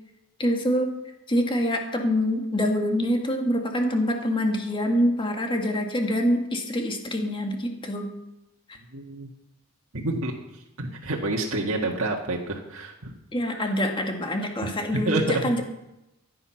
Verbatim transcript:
Itu jadi kayak tem dahulunya itu merupakan tempat pemandian para raja-raja dan istri-istrinya begitu. Hmm. Emang istrinya ada berapa itu? Ya ada ada banyak lah Kak, Indonesia kan